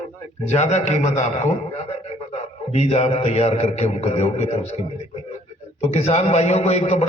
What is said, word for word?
ज्यादा कीमत आपको बीज आप तैयार करके उनको दोगे तो उसकी मिलेगी। तो किसान भाइयों को एक तो